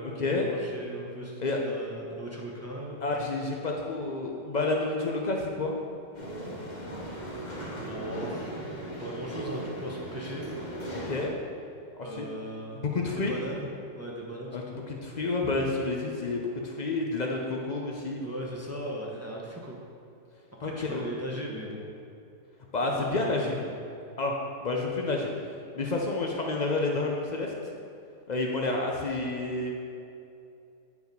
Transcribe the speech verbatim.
OK et Marché un peu street, heu, nourriture locale. ah j'ai j'ai pas trop bah, la nourriture locale, c'est quoi? Oh, pas grand chose, hein, du poisson pêché. OK. Ensuite, Heu, beaucoup de des fruits? bananes, ouais, des bananes Ah, beaucoup de surtout. fruits, ouais, bah, sur les îles, c'est beaucoup de fruits, de la noix de coco aussi. Ouais, c'est ça, ouais, rien de fou, quoi. Après, tu peux OK. aller nager, mais bon. Bah, c'est bien nager. Alors, bah, je veux nager. Mais de toute façon, moi, je ramènerai les dragons célestes. Euh, ils m'ont l'air assez